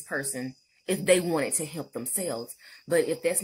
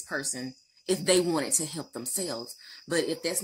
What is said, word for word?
person if they wanted to help themselves. But if that's